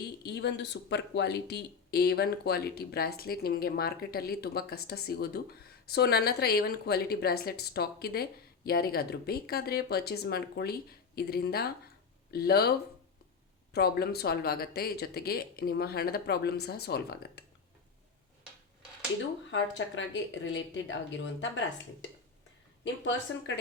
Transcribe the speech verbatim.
ಈ ಒಂದು super quality A one quality bracelet ನಿಮಗೆ ಮಾರ್ಕೆಟಲ್ಲಿ ತುಂಬ ಕಷ್ಟ ಸಿಗೋದು. ಸೊ ನನ್ನ ಹತ್ರ A one quality bracelet stock ಇದೆ. ಯಾರಿಗಾದರೂ ಬೇಕಾದರೆ ಪರ್ಚೇಸ್ ಮಾಡ್ಕೊಳ್ಳಿ. ಇದರಿಂದ ಲವ್ ಪ್ರಾಬ್ಲಮ್ ಸಾಲ್ವ್ ಆಗುತ್ತೆ, ಜೊತೆಗೆ ನಿಮ್ಮ ಹಣದ ಪ್ರಾಬ್ಲಮ್ ಸಹ ಸಾಲ್ವ್ ಆಗುತ್ತೆ. ಇದು ಹಾರ್ಟ್ ಚಕ್ರಾಗೆ ರಿಲೇಟೆಡ್ ಆಗಿರುವಂಥ ಬ್ರಾಸ್ಲೆಟ್. ನಿಮ್ಮ ಪರ್ಸನ್ ಕಡೆ